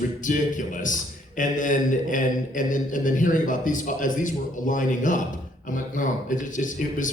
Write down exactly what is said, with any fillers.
ridiculous. And then and and then and then hearing about these as these were lining up, I'm like, no, it just it was